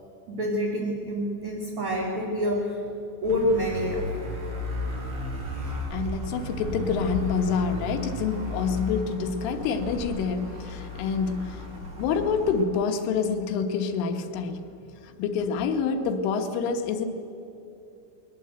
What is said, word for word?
budgeting im- inspired to be a old many years. And let's not forget the Grand Bazaar, right? It's impossible to describe the energy there. And what about the Bosphorus in Turkish lifestyle? Because I heard the Bosphorus is